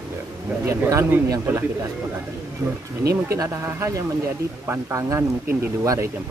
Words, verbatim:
Kemudian kanun yang telah kita sepakati. Ini mungkin ada hal-hal yang menjadi pantangan mungkin di luar itu.